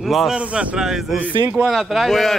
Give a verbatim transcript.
Uns anos atrás aí. Uns cinco anos atrás.